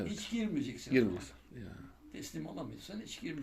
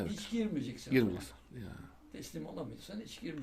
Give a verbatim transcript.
Evet. Hiç girmeyeceksin. Girmez. Ya. Teslim olamıyorsan hiç girmeyeceksin.